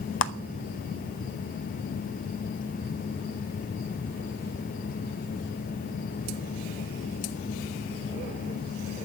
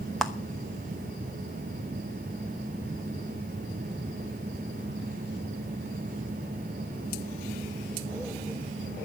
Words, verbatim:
(no speech)